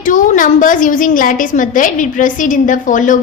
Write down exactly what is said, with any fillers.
two numbers using lattice method. We proceed in the following.